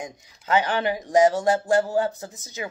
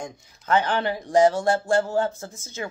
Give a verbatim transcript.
And high honor, level up, level up. So this is your